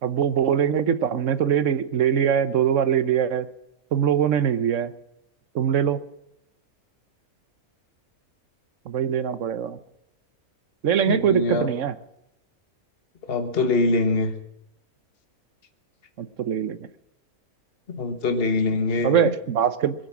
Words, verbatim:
अब वो बोलेंगे कि तो हमने तो ले ली ले लिया है, दो दो बार ले लिया है, तुम लोगों ने नहीं लिया है, तुम ले लो। वही लेना पड़ेगा। ले लेंगे, कोई दिक्कत यार नहीं है। अब तो ले ही लेंगे। अब तो ले ही लेंगे। अब तो ले ही लेंगे। अबे बास्केट